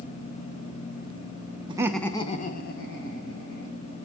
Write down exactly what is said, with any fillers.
(no speech)